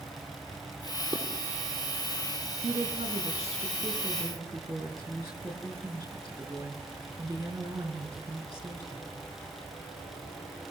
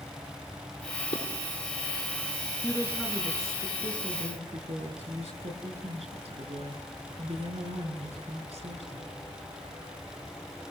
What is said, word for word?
Iedere kant is specifiek identificeren som skapar kunskapsbegrepp och det är en anledning till